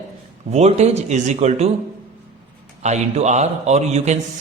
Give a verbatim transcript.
voltage is equal to I into R, or you can